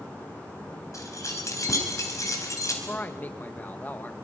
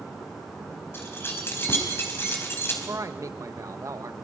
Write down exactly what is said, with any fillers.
Before I make my valve, I'll